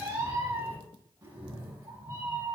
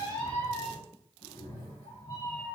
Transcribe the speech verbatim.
(no speech)